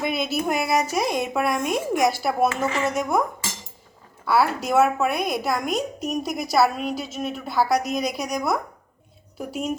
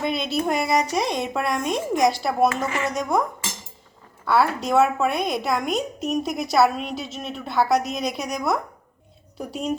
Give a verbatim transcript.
Ready হয়ে গেছে। এরপর আমি গ্যাসটা বন্ধ করে দেব। আর দেওয়ার পরে এটা আমি তিন থেকে চার মিনিটের জন্য একটু ঢাকা দিয়ে রেখে দেব। তো তিন